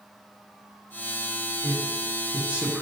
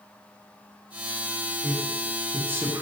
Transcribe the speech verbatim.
It, it's